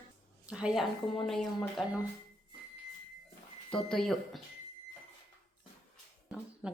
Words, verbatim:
Hayaan ko muna yung mag ano, tutuyo. No?